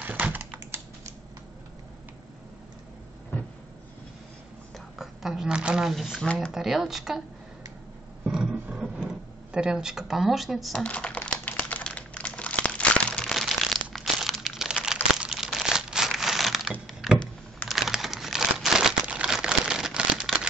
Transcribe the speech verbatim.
Так, также нам понадобится моя тарелочка. Тарелочка-помощница.